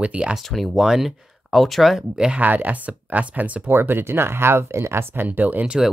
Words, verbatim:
with the S twenty-one Ultra. It had S, S Pen support, but it did not have an S Pen built into it,